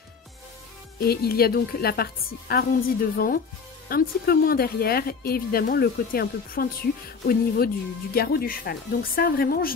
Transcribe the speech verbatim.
Et il y a donc la partie arrondie devant, un petit peu moins derrière, et évidemment le côté un peu pointu au niveau du, du garrot du cheval. Donc ça vraiment, je